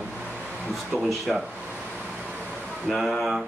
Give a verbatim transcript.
gusto kong shot na